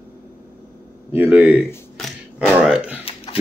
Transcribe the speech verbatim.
You dig? All right.